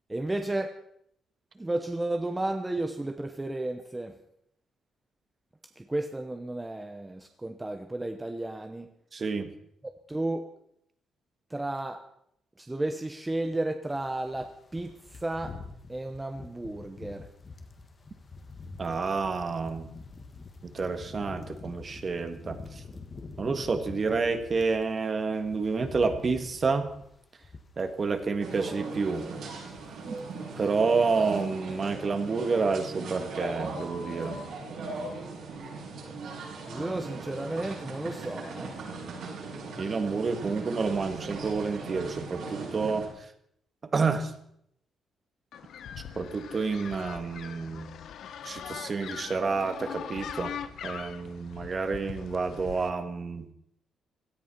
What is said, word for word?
E invece ti faccio una domanda io sulle preferenze, che questa non non è scontata, che poi da italiani, Sì. tu tra, se dovessi scegliere tra la pizza e un hamburger, Ah, interessante come scelta. Non lo so, ti direi che eh, indubbiamente la pizza è quella che mi piace di più, però mm, anche l'hamburger ha il suo perché, devo dire. io sinceramente non lo so, eh. Io l'hamburger comunque me lo mangio sempre volentieri, soprattutto, soprattutto in ehm, situazioni di serata, capito? Ehm, magari vado a,